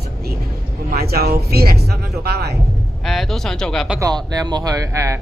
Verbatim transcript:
十年，同埋就 Felix 想唔想做巴黎？誒、呃、都想做㗎，不過你有冇去誒？呃